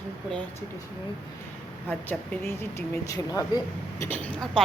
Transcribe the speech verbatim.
পড়ে যাচ্ছে টিফিনে ভাত চাপিয়ে দিয়েছি, ডিমের ঝোল হবে আর